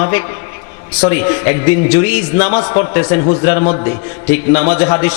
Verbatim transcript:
sorry একদিন জুরিজ নামাজ পড়তেছেন হুজরার মধ্যে, ঠিক নামাজে হাদিস